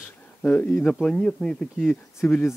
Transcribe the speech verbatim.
инопланетные такие цивилизации.